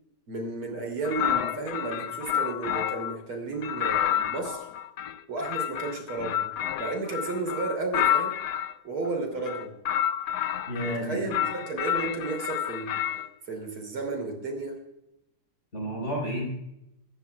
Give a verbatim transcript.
من من ايام، فاهم، ما الهكسوس كانوا كانوا محتلين مصر، واحمس ما كانش طردهم مع ان كان سنه صغير قوي، فاهم، وهو اللي طردهم. ياه. متخيل كان ايه اللي ممكن يحصل في ال... في ال... في الزمن والدنيا. ده موضوع بعيد.